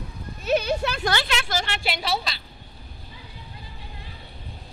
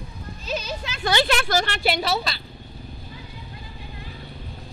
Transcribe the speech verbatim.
一下手一下手，他剪头发。